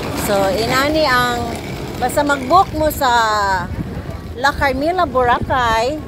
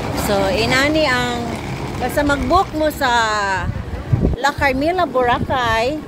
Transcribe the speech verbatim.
So, inani ang basta mag-book mo sa La Carmila, Boracay,